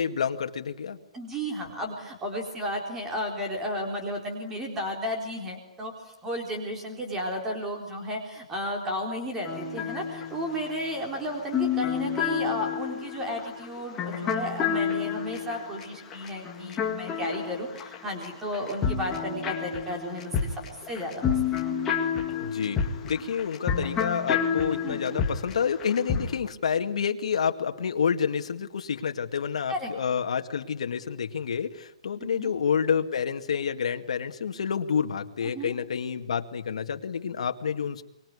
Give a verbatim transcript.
Belong करते थे क्या? जी हाँ, अब ऑब्वियस सी बात है अगर अ, मतलब होता है ना कि मेरे दादाजी हैं, तो ओल्ड जनरेशन के ज़्यादातर लोग जो हैं अ, गाँव में ही रहते थे, है ना? तो वो मेरे मतलब होता है ना कि कहीं न कहीं अ, उनकी जो एटीट्यूड जो है अ, मैंने हमेशा कोशिश की है कि मैं कैरी करूँ। हाँ जी, तो उनकी बात करने का तरीका जो है मुझसे सबसे ज़्यादा पसंद है। जी। देखिए, उनका तरीका आपको इतना ज़्यादा पसंद था, ये कहीं न कहीं देखिए इंस्पायरिंग भी है कि आप अपनी ओल्ड जनरेशन से कुछ सीखना चाहते हैं, वरना आप करेक्ट। अ, आजकल की जनरेशन देखेंगे, तो अपने जो ओल्ड पेरेंट्स हैं या ग्रैंड पेरेंट्स हैं, उनसे लोग दूर भागते हुँ, हैं, हुँ। कहीं न कहीं बात नहीं करना चाहते। लेकिन आपने जो उनसे